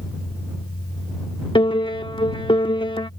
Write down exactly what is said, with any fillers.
(no speech)